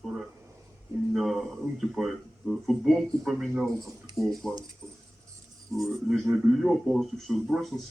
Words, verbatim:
которая именно, ну, типа, футболку поменял, там, такого плана, там, нижнее белье, полностью все сбросил.